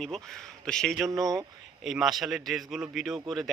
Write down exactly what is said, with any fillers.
নিব। তো সেই জন্য এই মাশালের ড্রেসগুলো ভিডিও করে